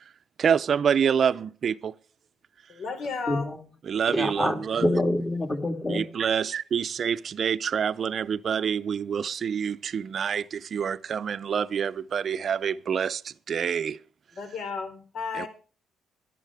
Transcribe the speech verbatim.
Tell somebody you love them, people. Love y'all. We love you. Love, love. Be blessed. Be safe today, traveling, everybody. We will see you tonight if you are coming. Love you, everybody. Have a blessed day. Love y'all. Bye. And